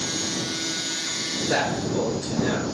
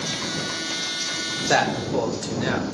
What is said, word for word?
That, well, yeah.